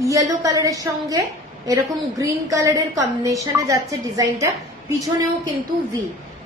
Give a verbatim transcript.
Yellow কালারের সঙ্গে এরকম গ্রিন কালারের কম্বিনেশনে যাচ্ছে ডিজাইনটা, পিছনেও কিন্তু ভি।